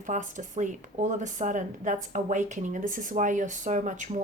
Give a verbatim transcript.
fast asleep. All of a sudden, that's awakening. And this is why you're so much more